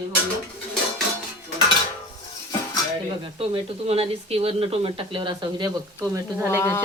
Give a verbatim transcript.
बघा टोमॅटो तू म्हणालीस की वरनं टोमॅटो टाकल्यावर असा उद्या बघ टोमॅटो झालाय का